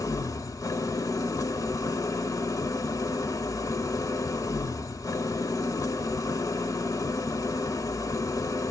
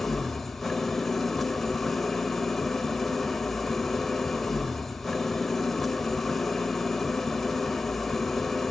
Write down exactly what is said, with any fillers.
(no speech)